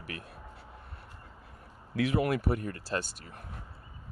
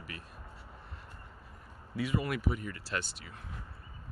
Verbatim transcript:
be. These were only put here to test you.